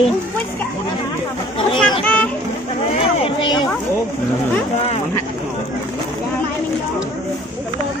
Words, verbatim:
Manghat.